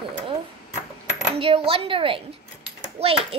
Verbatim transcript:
And you're wondering, wait,